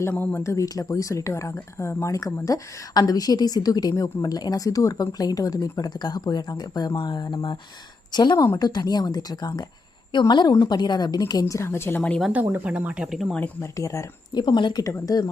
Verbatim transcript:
செல்லமாவும் வந்து வீட்டில் போய் சொல்லிட்டு வராங்க. மாணிக்கம் வந்து அந்த விஷயத்தையும் சித்துக்கிட்டேயுமே ஓப்பன் பண்ணல. ஏன்னா சித்து ஒரு பக்கம் கிளைண்ட்டை வந்து மீட் பண்ணுறதுக்காக போயிடுறாங்க. இப்போ மா நம்ம செல்லம்மா மட்டும் தனியாக வந்துட்டுருக்காங்க. இப்போ மலர் ஒன்றும் பண்ணிடாது அப்படின்னு கெஞ்சுறாங்க. செல்லம்மா நீ வந்தால் ஒன்றும் பண்ண மாட்டேன் அப்படின்னு மாணிக்கம் மிரட்டிடுறாரு. இப்போ மலர்கிட்ட வந்து